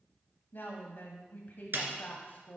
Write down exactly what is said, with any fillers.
now and then we pay that back for